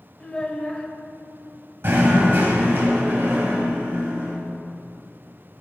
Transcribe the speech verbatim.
Mamma.